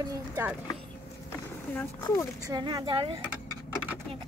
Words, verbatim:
Dalej. No kurczę, nadal jak